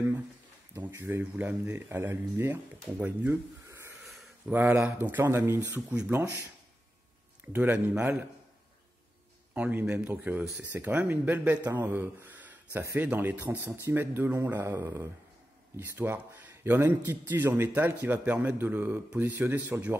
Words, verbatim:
Donc je vais vous l'amener à la lumière pour qu'on voie mieux. Voilà, donc là on a mis une sous-couche blanche de l'animal en lui-même. Donc euh, c'est quand même une belle bête, hein. euh, ça fait dans les trente centimètres de long là, euh, l'histoire. Et on a une petite tige en métal qui va permettre de le positionner sur le